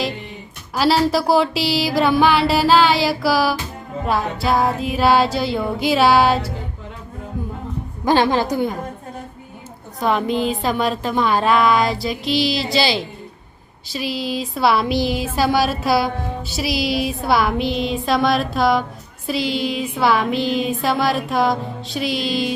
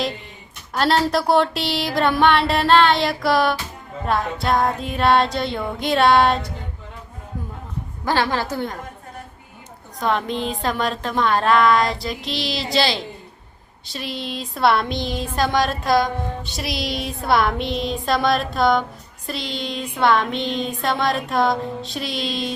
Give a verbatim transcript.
अनंतकोटी ब्रह्मांड नायक राजाधिराज योगीराज म्हणा म्हणा तुम्ही म्हणा स्वामी समर्थ महाराज की जय. श्री स्वामी समर्थ, श्री स्वामी समर्थ, श्री स्वामी समर्थ, श्री